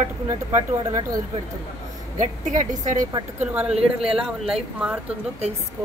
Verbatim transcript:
పట్టుకున్నట్టు పట్టుబడినట్టు వదిలిపెడుతున్నారు. గట్టిగా డిసైడ్ అయ్యి పట్టుకుని వాళ్ళ లీడర్లు ఎలా లైఫ్ మారుతుందో తెలుసుకో.